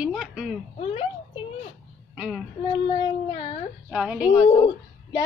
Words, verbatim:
Chín á. Ừ. Ừ. Rồi em đi ngồi xuống.